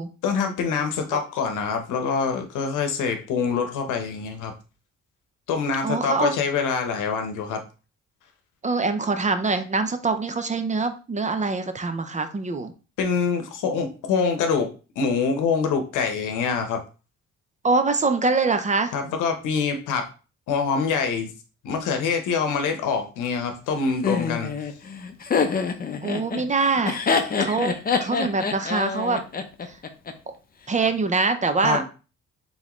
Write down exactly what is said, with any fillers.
ต้องทำเป็นน้ำสต๊อกก่อนนะครับแล้วก็ค่อยๆใส่ปรุงรสเข้าไปอย่างเงี้ยครับต้มอ๋อน้ำสต๊อกเขาเอาก็ใช้เวลาหลายวันอยู่ครับเออแอมขอถามหน่อยน้ำสต๊อกนี่เขาใช้เนื้อเนื้ออะไรกระทำอะคะคุณอยู่เป็นโครงโครงกระดูกหมูโครงกระดูกไก่อย่างเงี้ยครับอ๋อผสมกันเลยเหรอคะครับแล้วก็มีผักหัวหอมใหญ่มะเขือเทศที่เอาเมล็ดออกเงี้ยครับต้มรวมกัน โอ้ไม่น่าเขาเขาถึงแบบราคาเขาแบบแพงอยู่นะแต่ว่าครับ